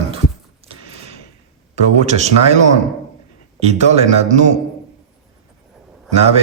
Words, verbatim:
Provučeš najlon i dole na dnu navežeš